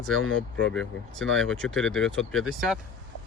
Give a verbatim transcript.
Дизельного пробігу. Ціна його чотири тисячі дев'ятсот п'ятдесят.